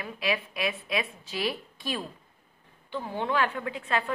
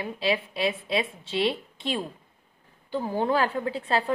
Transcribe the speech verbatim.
M F S S जे Q. तो mono alphabetic cipher